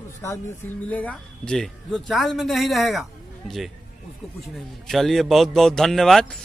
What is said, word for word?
पुरस्कार मिलेगा जी। जो चाल में नहीं रहेगा जी उसको कुछ नहीं मिलेगा। चलिए बहुत बहुत धन्यवाद।